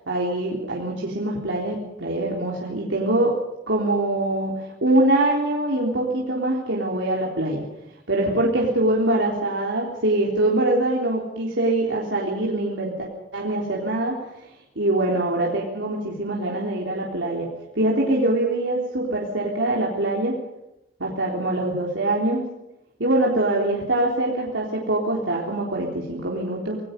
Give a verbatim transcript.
Hay, hay muchísimas playas, playas hermosas. Y tengo como un año y un poquito más que no voy a la playa. Pero es porque estuve embarazada, sí, estuve embarazada y no quise ir a salir, ni inventar, ni hacer nada. Y bueno, ahora tengo muchísimas ganas de ir a la playa. Fíjate que yo vivía súper cerca de la playa, hasta como a los doce años. Y bueno, todavía estaba cerca hasta hace poco, estaba como a cuarenta y cinco minutos.